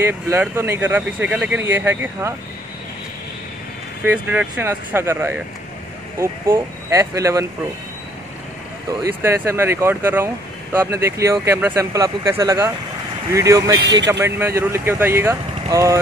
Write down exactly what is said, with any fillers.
ये ब्लर तो नहीं कर रहा पीछे का, लेकिन ये है कि हाँ फेस डिटेक्शन अच्छा कर रहा है ओप्पो एफ इलेवन प्रो। तो इस तरह से मैं रिकॉर्ड कर रहा हूँ। तो आपने देख लिया वो कैमरा सैंपल, आपको कैसा लगा वीडियो में के कमेंट में ज़रूर लिख के बताइएगा। और